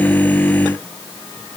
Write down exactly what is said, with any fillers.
(no speech)